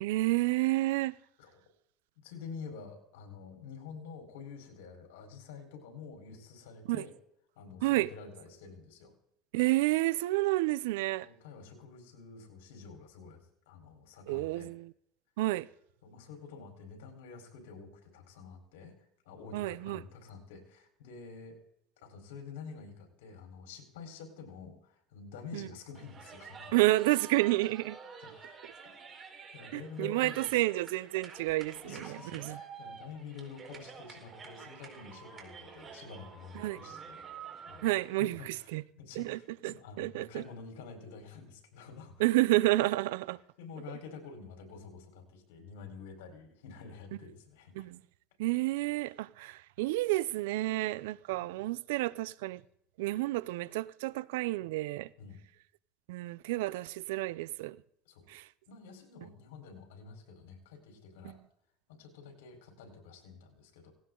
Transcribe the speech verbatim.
ええ。ついでに言えば、あの、日本の固有種であるアジサイとかも輸出されはい。て、あの、はい。育てられたりしてるんですよ。ええ、そうなんですね。タイは植物その市場がすごい、あの、盛んで、おー。はい。まあ、そういうこともあって値段が安くて多くてたくさんあって、あ、多いというか、はい。はい。うん、たくさんあって、で、あとそれで何がいいかって、あの、失敗しちゃっても、あのダメーうん。ジが少ないんですよ。うん、確かに。そう。だからだいぶにまいとせんえんじゃ全然違いですもんね。そうそうそう。だからだいぶいろいろこなしてしまって、そのために将来しばらく盛りうん。はい。残してて、はい。はい。盛り残して。ちあの、買い物に行かないっていうだけなんですけど、でもうが開けた頃にまたごそごそ買ってきて、庭に植えたり、いろいろやってですね。うん。ええ、あ、いいですね。なんか、モンステラ確かに日本だとめちゃくちゃ高いんで、うん。うん、手が出しづらいです。そう。まあ、安いのも日本でもありますけどね、帰ってきてから、まあ、ちょっとだけ買ったりとかしてみたんですけど、